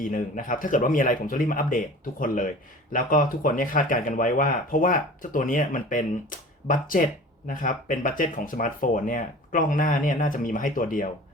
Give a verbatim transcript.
ทีนึงนะครับถ้าเกิดว่ามีอะไรผมจะรีบมาอัปเดตทุกคนเลยแล้วก็ทุกคนเนี่ยคาดการณ์กันไว้ว่าเพราะว่าเจ้าตัวนี้มันเป็นบัดเจ็ตนะครับเป็นบัดเจ็ตของสมาร์ทโฟนเนี่ยกล้องหน้าเนี่ยน่าจะมีมาให้ตัวเดียว